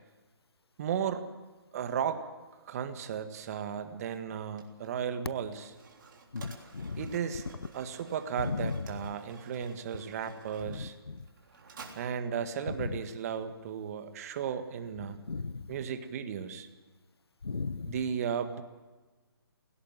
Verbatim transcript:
More uh, rock concerts uh, than uh, royal balls. It is a supercar that uh, influencers, rappers, and uh, celebrities love to uh, show in uh, music videos. The uh,